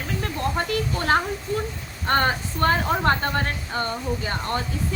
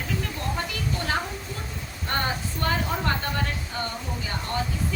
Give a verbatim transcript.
में बहुत ही कोलाहलपूर्ण स्वर और वातावरण हो गया और इससे